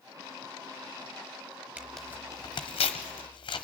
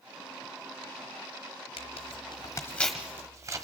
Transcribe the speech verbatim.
(no speech)